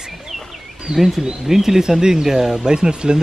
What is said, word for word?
green chilli green chillies வந்து இங்கே பைசனட்ஸ்லேருந்து